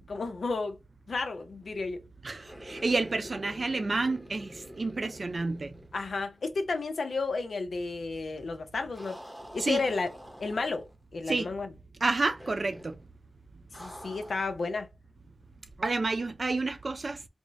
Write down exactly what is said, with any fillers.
como raro, diría yo. Y el personaje alemán es impresionante. Ajá. Este también salió en el de Los Bastardos, ¿no? Ese sí. era el, el malo, el sí. alemán. Ajá, correcto. Sí, sí, estaba buena. Además hay, hay unas cosas